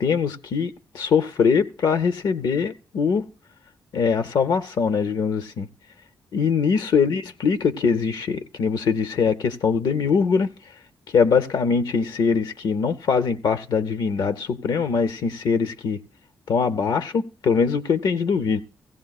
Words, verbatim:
temos que sofrer para receber o, é, a salvação, né, digamos assim. E nisso ele explica que existe, que nem você disse, é a questão do demiurgo, né, que é basicamente aí seres que não fazem parte da divindade suprema, mas sim seres que estão abaixo, pelo menos o que eu entendi do vídeo.